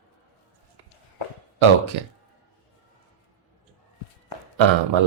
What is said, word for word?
Okay. మళ్ళీ